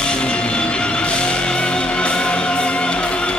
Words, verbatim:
(no speech)